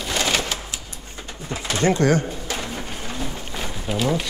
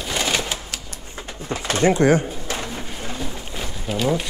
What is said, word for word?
Dobrze, dziękuję. Dobranoc.